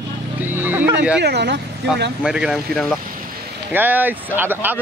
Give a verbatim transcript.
तिम्रो नाम किरण हो न? तिम्रो नाम? मेरो नाम किरण ल। गाइस आज